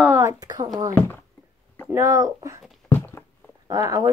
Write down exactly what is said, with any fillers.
Oh, come on. No. Alright, I'm gonna